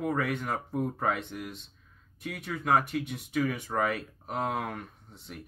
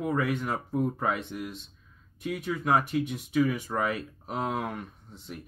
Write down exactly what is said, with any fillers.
raising up food prices, teachers not teaching students right. Um, let's see.